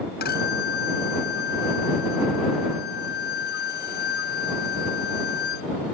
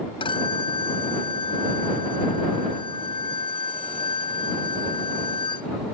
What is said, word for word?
(no speech)